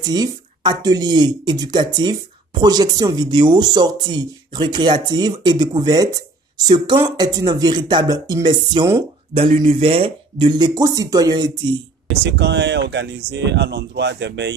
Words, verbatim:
ateliers éducatifs, projections vidéo, sorties récréatives et découvertes. Ce camp est une véritable immersion dans l'univers de l'éco-citoyenneté. Ce camp est organisé à l'endroit des meilleurs